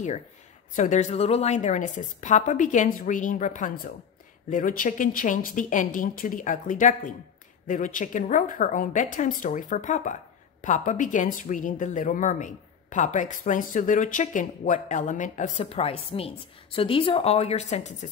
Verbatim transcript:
here. So there's a little line there and it says, Papa begins reading Rapunzel. Little Chicken changed the ending to The Ugly Duckling. Little Chicken wrote her own bedtime story for Papa. Papa begins reading The Little Mermaid. Papa explains to Little Chicken what element of surprise means. So these are all your sentences